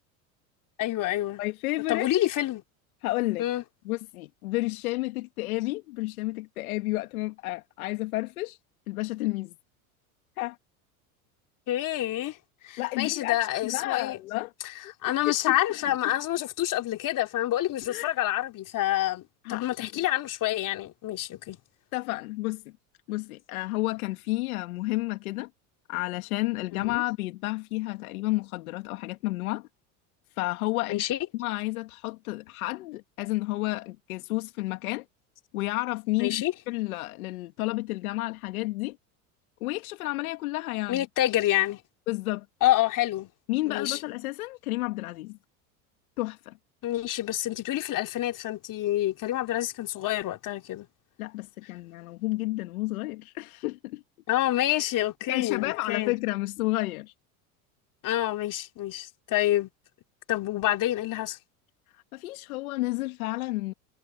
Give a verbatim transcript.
ايوه ايوه. my طب favorite. قولي لي فيلم. هقول لك. مم. بصي، برشامة اكتئابي برشامة اكتئابي وقت ما ابقى عايزة افرفش، الباشا تلميذ. ها. ايه. لا ماشي، اديني ده اكشن اسمه بقى، ايه؟ لا. انا مش عارفه، ما انا ما شفتوش قبل كده، فانا بقول لك مش بتفرج على عربي. ف طب ما تحكي لي عنه شويه يعني. ماشي اوكي. اتفقنا. بصي بصي آه هو كان في آه، مهمة كده، علشان مم. الجامعة بيتباع فيها تقريبا مخدرات أو حاجات ممنوعة. فهو ماشي. الحكومة عايزة تحط حد از ان هو جاسوس في المكان، ويعرف مين ماشي. بيشتري لطلبة الجامعة الحاجات دي، ويكشف العملية كلها مين يعني. التاجر يعني؟ بالظبط. اه اه حلو. مين بقى ماشي. البطل أساسا؟ كريم عبد العزيز. تحفة. ماشي، بس انتي بتقولي في الالفينات، فانتي كريم عبد العزيز كان صغير وقتها كده. لا بس كان موهوب جدا وهو صغير. اه ماشي كان اوكي شباب على اوكي. فكرة، مش صغير. اه ماشي ماشي طيب. طب وبعدين ايه اللي حصل؟ مفيش، هو نزل فعلا